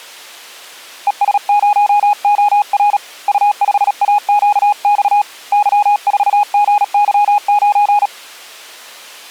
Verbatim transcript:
(no speech)